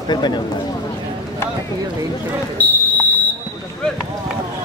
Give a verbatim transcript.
फिर बने